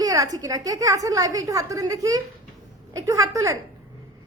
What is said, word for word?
Clear আছে কিনা? কে কে আছেন লাইভে একটু হাত তোলেন দেখি, একটু হাত তোলেন।